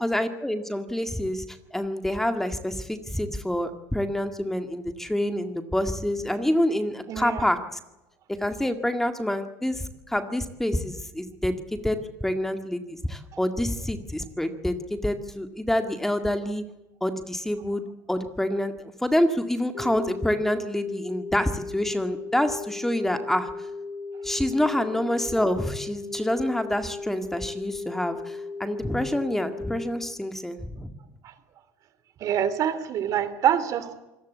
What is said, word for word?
Because I know in some places, um, they have like specific seats for pregnant women in the train, in the buses, and even in uh, car Yeah. parks. They can say, pregnant woman, this cab, this space is, is dedicated to pregnant ladies, or this seat is pre- dedicated to either the elderly or the disabled or the pregnant. For them to even count a pregnant lady in that situation, that's to show you that ah, she's not her normal self. She's she doesn't have that strength that she used to have. And depression, yeah, depression sinks in. Yeah, exactly. Like that's just